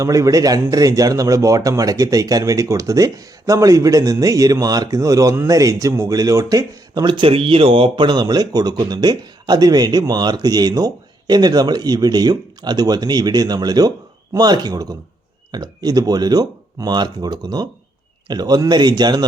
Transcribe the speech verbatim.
നമ്മളിവിടെ രണ്ടര ഇഞ്ചാണ് നമ്മൾ ബോട്ടം മടക്കി തയ്ക്കാൻ വേണ്ടി കൊടുത്തത്. നമ്മൾ ഇവിടെ നിന്ന് ഈ ഒരു മാർക്കിൽ നിന്ന് ഒരു ഒന്നര ഇഞ്ച് മുകളിലോട്ട് നമ്മൾ ചെറിയൊരു ഓപ്പൺ നമ്മൾ കൊടുക്കുന്നുണ്ട്. അതിനുവേണ്ടി മാർക്ക് ചെയ്യുന്നു. എന്നിട്ട് നമ്മൾ ഇവിടെയും അതുപോലെ തന്നെ ഇവിടെയും നമ്മളൊരു മാർക്കിംഗ് കൊടുക്കുന്നു. കണ്ടോ, ഇതുപോലൊരു മാർക്കിംഗ് കൊടുക്കുന്നു. കണ്ടോ, ഒന്നര ഇഞ്ചാണ്